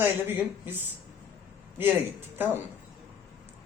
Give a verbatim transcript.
Bir gün biz bir yere gittik, tamam mı?